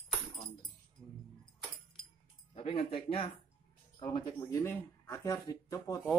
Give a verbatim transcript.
konten. Hmm. Tapi ngeceknya kalau ngecek begini, aki harus dicopot. Oh.